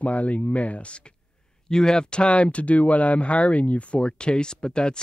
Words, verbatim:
smiling mask. You have time to do what I'm hiring you for, Case, but that's